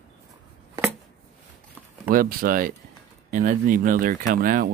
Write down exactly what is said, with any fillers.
website, and I didn't even know they were coming out with